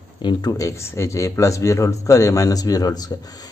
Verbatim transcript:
into x, এই যে এ plus B এর হোল স্কয়ার এ মাইনাস বি এর হোল স্কয়ার,